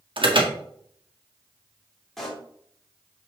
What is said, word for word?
(no speech)